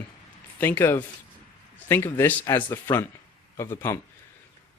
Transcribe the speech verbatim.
think of think of this as the front of the pump.